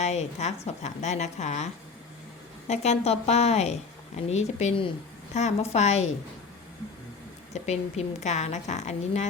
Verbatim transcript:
ทักสอบถามได้นะคะรายการต่อไปอันนี้จะเป็นท่ามะไฟจะเป็นพิมพ์กลางนะคะอันนี้หน้า